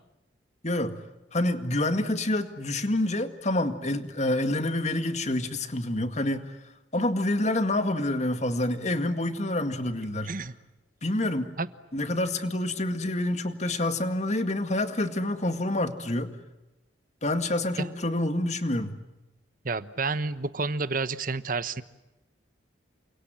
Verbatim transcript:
Yok yok. Hani güvenlik açığı düşününce tamam el, e, ellerine bir veri geçiyor. Hiçbir sıkıntım yok. Hani ama bu verilerle ne yapabilirler en fazla? Hani evimin boyutunu öğrenmiş olabilirler. Bilmiyorum Abi, ne kadar sıkıntı oluşturabileceği benim çok da şahsen anlamda değil. Benim hayat kalitemi ve konforumu arttırıyor. Ben şahsen çok ya, problem olduğunu düşünmüyorum. ya ben bu konuda birazcık senin tersin